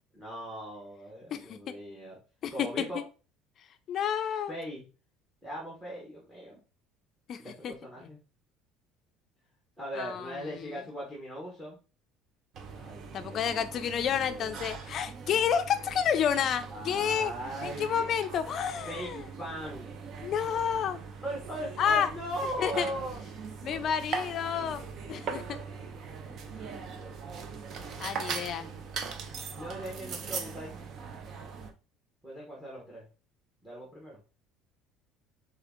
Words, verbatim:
No, Dios mío. Como mismo, No. Faye. Te amo, Faye, Dios mío. De este personaje. A ver, um... no es de Shigatsu wa Kimi no Uso. Tampoco es de Katsuki no Yona, entonces. ¿Quién es Katsuki no Yona? ¿Qué? Ay. ¿En qué momento? Fake fan. ¡No! Ay, ay, ¡Ah! No. ¡Mi marido! Ah, ni idea. Yo le dije, no preguntáis. Puede ser cuál sea los tres. ¿De algo primero?